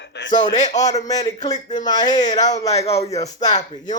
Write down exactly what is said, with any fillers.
So they automatically clicked in my head. I was like, oh, yeah, stop it. You